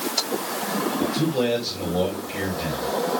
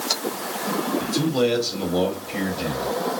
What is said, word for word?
Two lads in a long-gear deal.